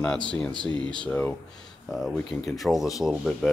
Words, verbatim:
not C N C, so uh, we can control this a little bit better.